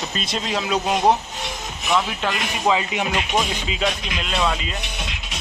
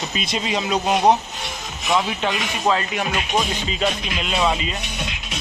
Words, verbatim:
तो पीछे भी हम लोगों को काफ़ी तगड़ी सी क्वालिटी हम लोग को स्पीकर्स की मिलने वाली है।